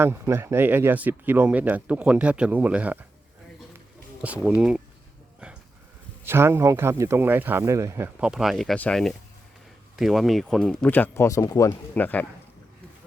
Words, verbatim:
นะในแอเรียสิบกิโลเมตรเนี่ยทุกคนแทบจะรู้หมดเลยฮะศูนย์ช้างทองคำอยู่ตรงไหนถามได้เลยฮะพอพลายเอกชัยเนี่ยถือว่ามีคนรู้จักพอสมควรนะครับ